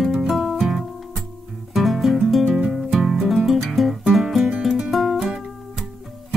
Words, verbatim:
(no speech)